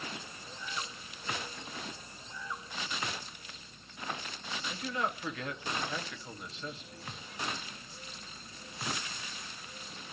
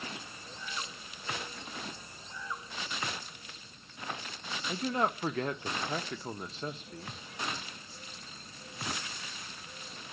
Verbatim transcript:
And do not forget the practical necessities